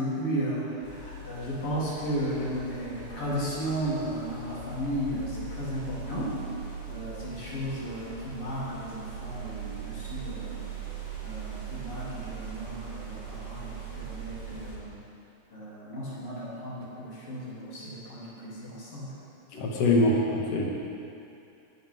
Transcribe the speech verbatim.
Et puis, euh, je pense que les traditions dans la famille, c'est très important. Euh, c'est des choses euh, qui marquent les enfants et aussi euh, qui marquent également les parents. Euh, non seulement d'apprendre beaucoup de choses, mais aussi de prendre du plaisir ensemble. Absolument, absolument.